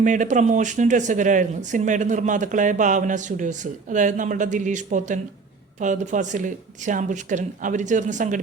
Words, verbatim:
സിനിമയുടെ പ്രൊമോഷനും രസകരമായിരുന്നു. സിനിമയുടെ നിർമ്മാതാക്കളായ ഭാവന സ്റ്റുഡിയോസ്, അതായത് നമ്മുടെ ദിലീഷ് പോത്തൻ, ഫഹദ് ഫാസിൽ, ശ്യാം പുഷ്കരൻ അവർ ചേർന്ന് സംഘടിപ്പിച്ചു.